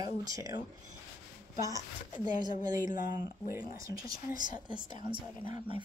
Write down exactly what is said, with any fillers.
go to, but there's a really long waiting list. I'm just trying to set this down so I can have my